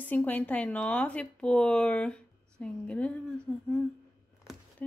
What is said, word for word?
cinquenta e nove por cem gramas. Uhum.